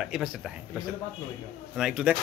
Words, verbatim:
এই পাশেরটা হ্যাঁ, এই পাশে না একটু দেখ।